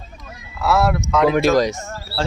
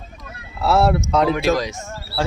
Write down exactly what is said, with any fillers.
R comedy voice.